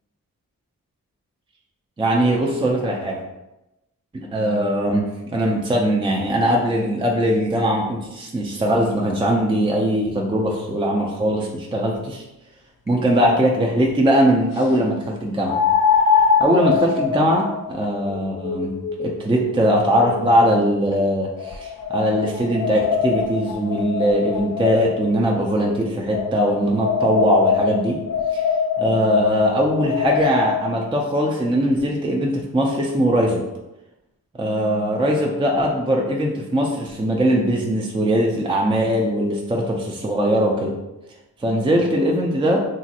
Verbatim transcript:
يعني بص اقول لك على حاجه. آم، انا مثلا يعني انا قبل قبل الجامعه ما كنتش اشتغلت، ما كانش عندي اي تجربه في سوق العمل خالص، ما اشتغلتش. ممكن بقى احكي لك رحلتي بقى من اول لما دخلت الجامعه. اول لما دخلت الجامعه آم، ابتديت اتعرف بقى على ال على الستودنت اكتيفيتيز والايفنتات، وان انا ابقى فولunteer في حته، وان انا اتطوع والحاجات دي. آه، اول حاجه عملتها خالص ان انا نزلت ايفنت في مصر اسمه رايز اب. آه، رايز اب ده اكبر ايفنت في مصر في مجال البيزنس ورياده الاعمال والستارت ابس الصغيره وكده. فنزلت الايفنت ده.